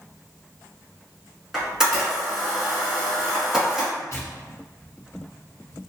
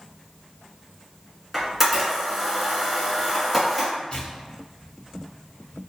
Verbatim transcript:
(no speech)